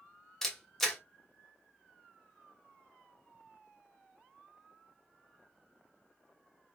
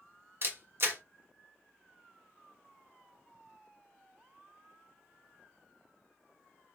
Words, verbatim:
(no speech)